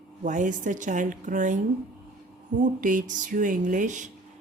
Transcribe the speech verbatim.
Why is the child crying? Who teaches you English?